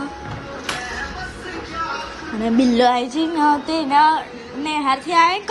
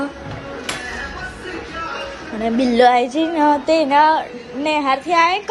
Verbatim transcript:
અને બિલ્લો આવી છે તેને ને હાથે આવે